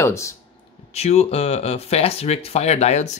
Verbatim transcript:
Diodes. Two uh, uh, fast rectifier diodes